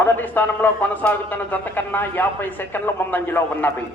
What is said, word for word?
మొదటి స్థానంలో కొనసాగుతున్న జత కన్నా యాభై సెకండ్ల ముందంజలో ఉన్నవి.